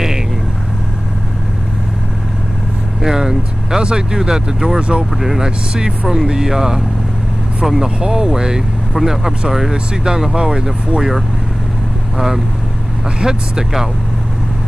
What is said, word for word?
And as I do that, the doors open, and I see from the uh, from the hallway, from the I'm sorry, I see down the hallway, the foyer, um, a head stick out.